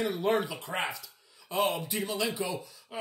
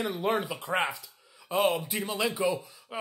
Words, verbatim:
and learn the craft. Oh, Dima Malenko,